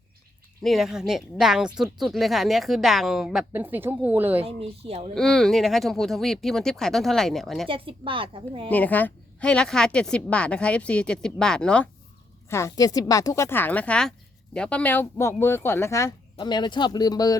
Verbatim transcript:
นี่นะคะเนี่ยด่างสุดๆเลยค่ะอันนี้คือด่างแบบเป็นสีชมพูเลยไม่มีเขียวเลยอืมนี่นะคะชมพูทวีปพี่มนทิพย์ขายต้นเท่าไหร่เนี่ยวันนี้เจ็ดสิบบาทค่ะพี่แม่นี่นะคะให้ราคาเจ็ดสิบบาทนะคะ เอฟ ซี เจ็ดสิบบาทเนาะค่ะเจ็ดสิบบาททุกกระถางนะคะเดี๋ยวป้าแมวบอกเบอร์ก่อนนะคะป้าแมวไม่ชอบลืมเบอร์